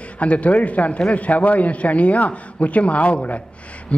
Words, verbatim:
அந்த தொழில் ஸ்தானத்தில் செவ்வாயும் சனியும் உச்சம் ஆகக்கூடாது.